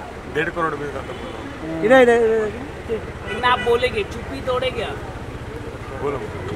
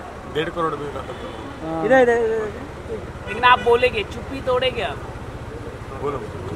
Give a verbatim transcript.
डेढ़ करोड़ रुपए का तो इधर इधर आप बोलेंगे चुप्पी तोड़ेंगे आप बोलो।